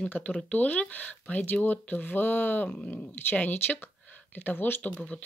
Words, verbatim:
который тоже пойдет в чайничек для того, чтобы вот